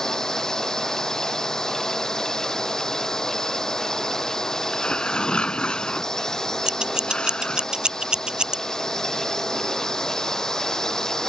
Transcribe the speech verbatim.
(no speech)